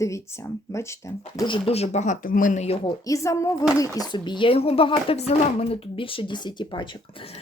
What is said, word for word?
Дивіться, бачите, дуже-дуже багато в мене його і замовили, і собі. Я його багато взяла, в мене тут більше десяти пачок.